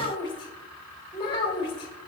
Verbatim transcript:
Mouse. Mouse.